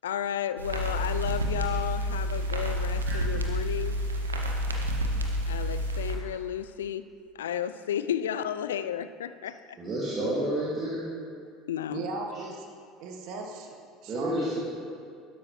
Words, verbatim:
All right, well, I love y'all. Have a good rest of your morning. Alexandra, Lucy, I'll see y'all later. Is that Charlotte right there? No. Yeah, it says Charlotte.